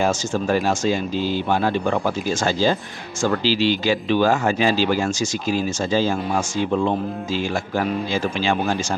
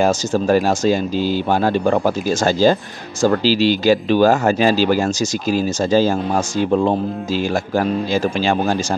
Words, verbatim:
Sistem drainase yang di mana di beberapa titik saja, seperti di gate dua hanya di bagian sisi kiri ini saja yang masih belum dilakukan, yaitu penyambungan di sana.